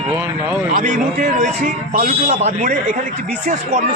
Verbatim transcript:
আমি এই মুহূর্তে রয়েছি বালুটোলা বাদমোড়ে। এখানে একটি বিশেষ কর্ম